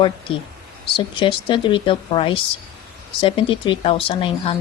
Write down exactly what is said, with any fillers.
forty. Suggested retail price seventy-three thousand nine hundred.